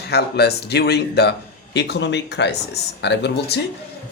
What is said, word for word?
helpless during the economic crisis. আরেকবার বলছি,